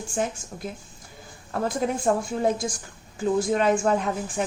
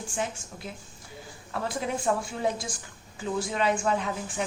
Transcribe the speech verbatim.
sex, okay? I'm also getting some of you like just close your eyes while having sex.